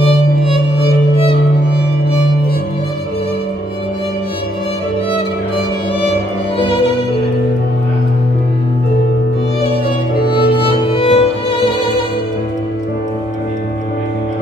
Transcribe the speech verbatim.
(no speech)